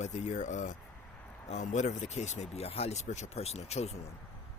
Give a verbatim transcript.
whether you're a, um, whatever the case may be, a highly spiritual person or chosen one.